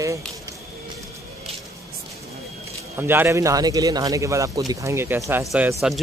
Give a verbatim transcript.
हम जा रहे हैं अभी नहाने के लिए। नहाने के बाद आपको दिखाएंगे कैसा है। सज